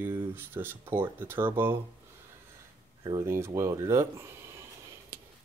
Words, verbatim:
used to support the turbo. Everything's welded up.